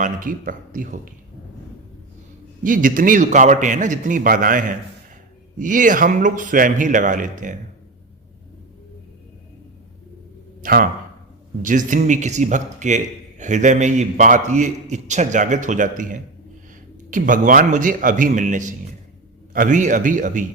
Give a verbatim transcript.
ज्ञान की प्राप्ति होगी। ये जितनी रुकावटें हैं ना, जितनी बाधाएं हैं, ये हम लोग स्वयं ही लगा लेते हैं। हाँ, जिस दिन भी किसी भक्त के हृदय में ये बात, ये इच्छा जागृत हो जाती है कि भगवान मुझे अभी मिलने चाहिए, अभी अभी अभी